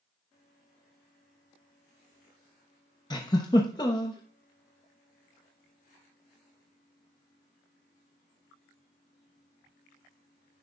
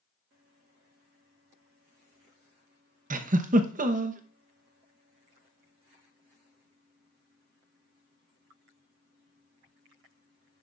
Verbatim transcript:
Tamam.